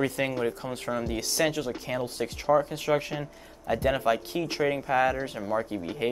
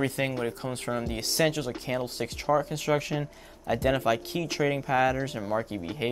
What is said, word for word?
everything when it comes from the essentials of candlesticks chart construction, identify key trading patterns and market behavior.